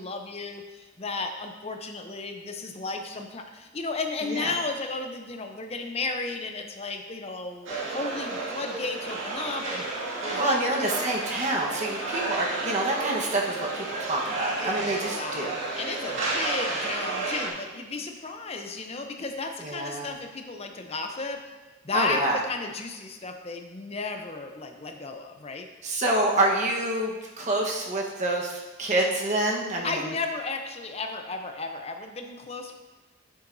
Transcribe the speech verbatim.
love you, that unfortunately this is life sometimes, you know, and, and Yeah. now it's like, oh, you know, they're getting married and it's like, you know, totally floodgates open up and there's Well, and you're in the same town, so you, people are, you know, that kind of stuff is what people talk about. I mean, they just do. and it's a big town too, but you'd be surprised, you know, because that's the kind of Yeah. stuff that people like to gossip. Oh, That's the yeah. kind of juicy stuff they never like let go of, right? So, are you close with those kids then? I I've mean, never actually ever, ever, ever, ever been close